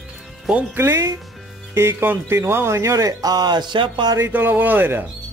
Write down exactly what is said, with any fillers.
Un clic y continuamos, señores. Allá parito la voladera.